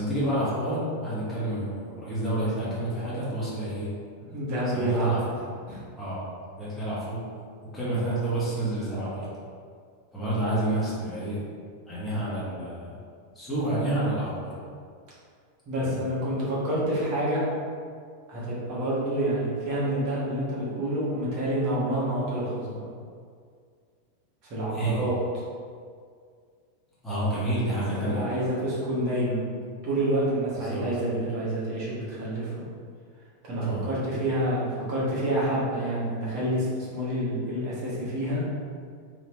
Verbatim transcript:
تيجي بقى خلاص هنتكلم رئيس دولة يطلع يتكلم في حاجة تبص تلاقي إيه؟ انت عايز تلاقيه العفو. اه تلاقي العفو، والكلمة التانية تلاقي بص نزل السماء على الأرض. فبرضه عايز الناس تبقى إيه؟ عينيها على السوق وعينيها على الأخبار. بس انا كنت فكرت في حاجة هتبقى برضو يعني فيها من ده اللي انت بتقوله، ومتهيألي ان عمرها ما هترخص بقى في إيه؟ العقارات. اه جميل، دي الناس حاجة هتبقى تانية. عايزة تسكن دايما طول الوقت، الناس عايزة عايزة بالظبط. تبني وعايزة تعيش وبتخلف. فأنا اه فكرت فيها فكرت فيها حبة، يعني نخلي استثماري ال- الأساسي فيها